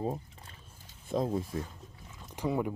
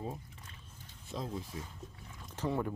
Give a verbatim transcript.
싸우고 있어요. 탕머리